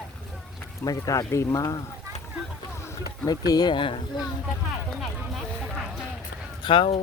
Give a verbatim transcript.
บรรยากาศดีมากเมื่อกี้อ่ะลุงจะถ่ายตรงไหนดีไหมจะถ่ายให้เขา